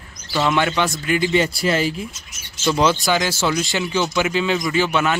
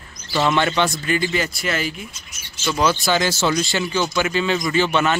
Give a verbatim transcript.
तो हमारे पास ब्रीड भी अच्छी आएगी। तो बहुत सारे सॉल्यूशन के ऊपर भी मैं वीडियो बना